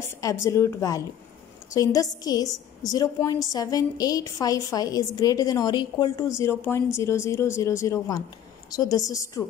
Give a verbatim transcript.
absolute value. So in this case, zero point seven eight five five is greater than or equal to zero point zero zero zero zero one. So this is true.